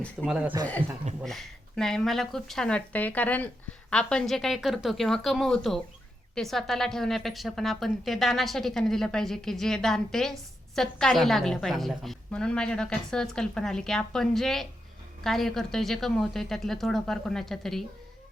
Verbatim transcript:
तुम्हाला कसं वाटतं सांगा बोला. नाही, मला खूप छान वाटतंय, कारण आपण जे काही करतो किंवा कमवतो ते स्वतःला ठेवण्यापेक्षा पण आपण ते दान अशा ठिकाणी दिलं पाहिजे की जे दान ते सत्कार्य लागलं पाहिजे. म्हणून माझ्या डोक्यात सहज कल्पना आली की आपण जे कार्य करतोय, जे कमवतोय त्यातलं थोडंफार कोणाच्या तरी